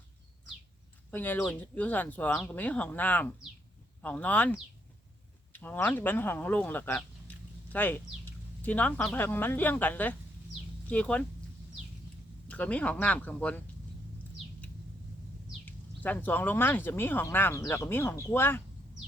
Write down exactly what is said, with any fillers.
เพิ่นยังหล่นอยู่สันสองก็มีห้องน้ำห้องนอนห้องนอนจะเป็นห้องลุงแล้วก็ใช่ที่นอนของใครของมันเลี้ยงกันเลยสี่คนก็มีห้องน้ำข้างบนชั้นสองลงมาจะมีห้องน้ำแล้วก็มีห้องครัว